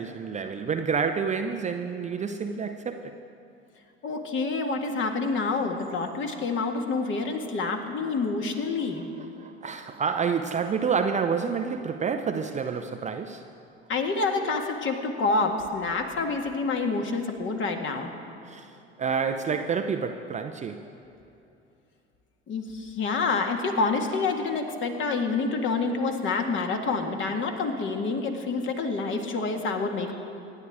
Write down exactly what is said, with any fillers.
level. When gravity wins, then you just simply accept it. Okay, what is happening now? The plot twist came out of nowhere and slapped me emotionally. I, I it slapped me too. I mean, I wasn't mentally prepared for this level of surprise. I need another classic chip to cop. Snacks are basically my emotional support right now. Uh, it's like therapy, but crunchy. Yeah, and see, honestly, I didn't expect our evening to turn into a snack marathon, but I'm not complaining. It feels like a life choice I would make